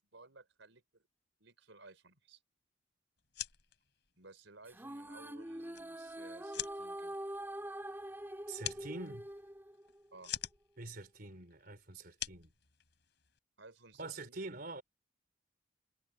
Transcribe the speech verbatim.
بقول لك خليك ليك في الايفون احسن. بس الايفون من اول ثلاثتاشر اه ايه ثلاثتاشر ايفون ثلاثتاشر ايفون اه ثلاثتاشر اه